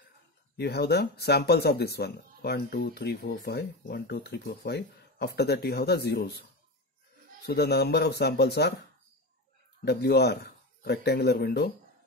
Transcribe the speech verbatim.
You have the samples of this one, one, two, three, four, five, one, two, three, four, five. After that you have the zeros. So the number of samples are W R, rectangular window.